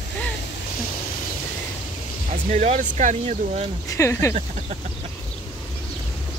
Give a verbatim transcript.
As melhores carinhas do ano.